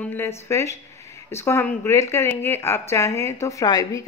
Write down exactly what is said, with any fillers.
Boneless fish, इसको हम grill करेंगे। आप चाहें तो फ्राई भी